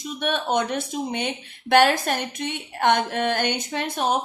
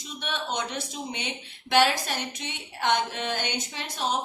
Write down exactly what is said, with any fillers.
to the orders to make better sanitary uh, uh, arrangements of